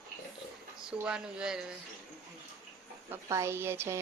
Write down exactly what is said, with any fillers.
સુવાનું જોઈએ હવે. પપ્પા આવી ગયા છે